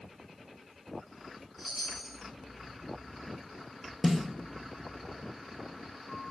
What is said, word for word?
(no speech)